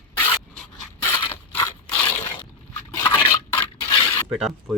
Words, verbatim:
పెట్టా